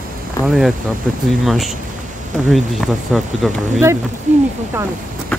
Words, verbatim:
Ale je to, opět tu máš, vidíš zase, jak to dobrý. Daj s nimi fontami.